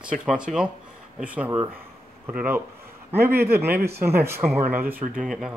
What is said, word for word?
six months ago. I just never put it out. Or maybe I did. Maybe it's in there somewhere and I'm just redoing it now.